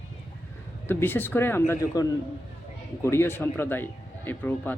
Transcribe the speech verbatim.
তো বিশেষ করে আমরা যখন গড়িয়া সম্প্রদায় এই প্রভুপাদ